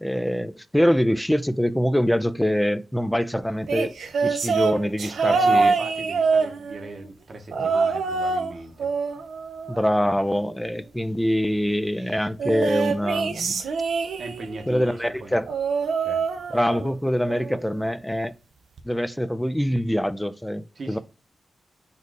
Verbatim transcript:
Eh, spero di riuscirci perché comunque è un viaggio che non vai certamente dieci because I'm giorni, devi starci Infatti devi stare direi tre settimane tired probabilmente. bravo, e quindi è anche Let una... me È Quello impegnativo, sì, poi dell'America, certo. bravo, quello dell'America per me è, deve essere proprio il viaggio, sai? Sì, sì.